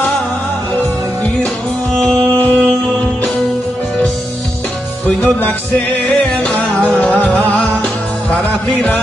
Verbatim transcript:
Fui no la cena para mirar